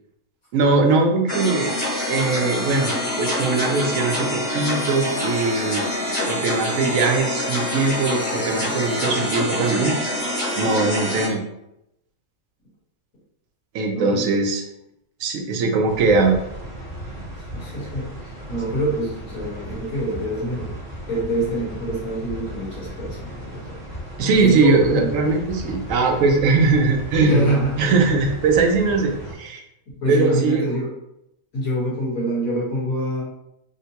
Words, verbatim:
No, no, porque, eh, bueno, pues como la relación hace poquito, eh, por temas de viajes sin tiempo, por temas económicos sin tiempo también, no depende de mí. Entonces, sí, sí, como que, ah, No, pero pues, o sea, me imagino que debes, tener- eh, debes tener mejor estado físico que muchas personas. sí, sí, o sea, realmente sí. Ah, pues, pues ahí sí no sé, Pues pero imagínate, sí, digo, yo me pongo, perdón, yo me pongo a,